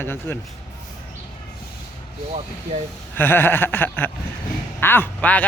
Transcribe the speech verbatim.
กลางคืนเดี๋ยวว่าพี่เกียร์เอาว่ากัน